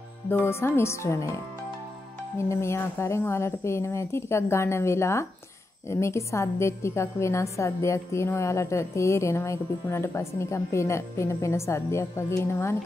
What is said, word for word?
දෝසා මිශ්‍රණය. මෙන්න මේ ආකාරයෙන් ඔයාලට පේනවා ඇති ටිකක් ඝන වෙලා මේකේ සද්දෙත් ටිකක් වෙනස් සද්දයක් තියෙනවා. ඔයාලට තේරෙනවා ඒක පිපුණාට පස්සේ නිකන් පෙන පෙන පෙන සද්දයක් වගේ එනවා.